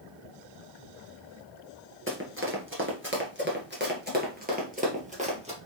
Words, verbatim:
(no speech)